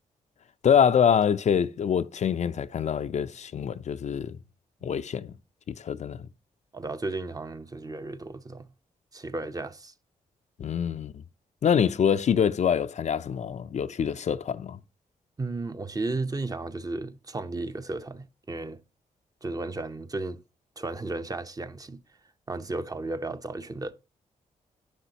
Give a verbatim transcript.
对啊，对啊，而且我前几天才看到一个新闻，就是很危险，骑车真的很，好的啊，最近好像就是越来越多这种奇怪的驾驶。嗯，那你除了系队之外，有参加什么有趣的社团吗？嗯，我其实最近想要就是创立一个社团欸，因为就是我很喜欢，最近突然很喜欢下西洋棋，然后就是有考虑要不要找一群人